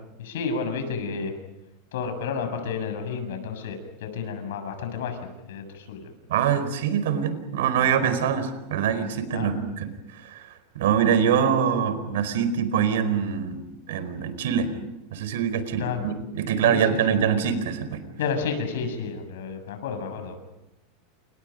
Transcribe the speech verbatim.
Y sí, bueno, viste que todo lo peruano aparte viene de los incas, entonces ya tienen ma- bastante magia eh, dentro suyo. Ah, sí, también. No, no había pensado en eso. ¿Verdad que existen los Claro. incas? No, mira, yo nací tipo ahí en, en, en Chile. No sé si ubicas Chile. Claro. Es que claro, Sí, ya, ya no, sí. ya no existe ese país. Ya no existe, sí, sí, pero me acuerdo, me acuerdo.